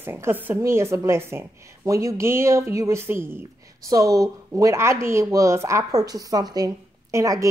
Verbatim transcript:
Because to me, it's a blessing. When you give, you receive. So what I did was I purchased something and I gave